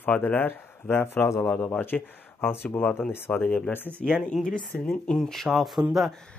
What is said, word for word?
ifadələr və frazalar da var ki, hansı bunlardan da istifadə edə bilərsiniz. Yəni, ingilis dilinin inkişafında